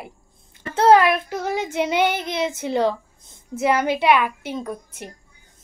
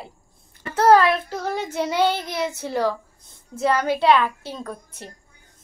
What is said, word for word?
তো আর একটু হলে জেনেই গিয়েছিল যে আমি এটা অ্যাক্টিং করছি।